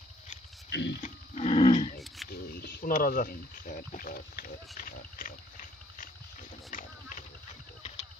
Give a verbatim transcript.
পনেরো হাজার